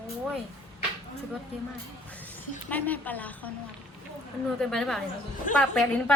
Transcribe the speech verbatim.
โอ้ยชุดรสเยอะมากไม่ไม่ปลาร้าข้าวนวดมันนัวเกินไปหรือเปล่าเนี่ยป้าแปะลิ้นป้า